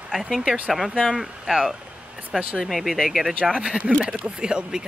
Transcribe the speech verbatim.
I think there's some of them out, especially maybe they get a job in the medical field because